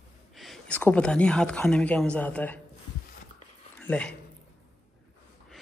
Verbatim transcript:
इसको पता नहीं हाथ खाने में क्या मज़ा आता है। ले